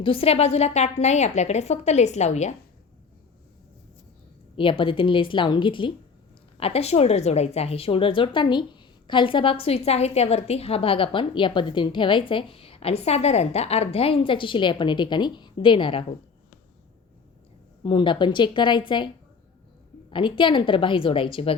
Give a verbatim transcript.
दुसऱ्या बाजूला काठ नाही आपल्याकडे, फक्त लेस लावूया. या पद्धतीने लेस लावून घेतली. आता शोल्डर जोडायचा आहे. शोल्डर जोडताना खालचा भाग सुईचा आहे त्यावरती हा भाग आपण या पद्धतीने ठेवायचा आहे आणि साधारणतः अर्ध्या इंचाची शिलाई आपण या ठिकाणी देणार आहोत. मुंडा पण चेक करायचा आहे आणि त्यानंतर बाही जोडायची. बघा